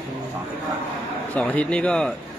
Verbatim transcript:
สองอาทิตย์นี่ก็